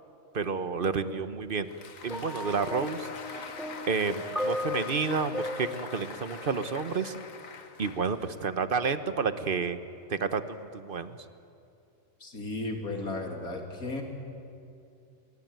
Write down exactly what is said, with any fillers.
pero le rindió muy bien. Y bueno, de la Rose, eh, voz femenina, voz que como que le gusta mucho a los hombres, y bueno, pues tendrá talento para que tenga tantos buenos. Sí, pues la verdad es que